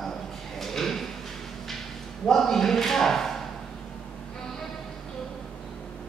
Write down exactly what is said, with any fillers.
Okay. What do you have?